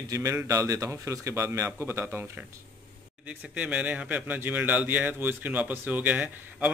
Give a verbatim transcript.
Gmail डाल देता हूँ, फिर उसके बाद मैं आपको बताता हूँ फ्रेंड्स। देख सकते हैं मैंने यहाँ पे अपना जीमेल डाल दिया है, तो वो स्क्रीन वापस से हो गया है। अब